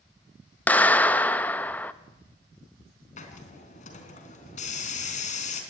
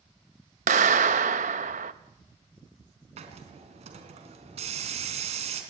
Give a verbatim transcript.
(no speech)